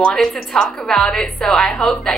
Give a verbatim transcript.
wanted to talk about it, so I hope that